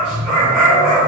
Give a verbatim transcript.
(no speech)